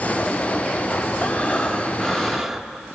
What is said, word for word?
(no speech)